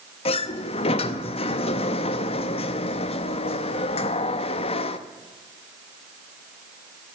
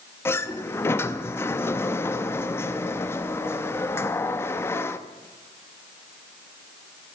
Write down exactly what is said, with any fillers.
(no speech)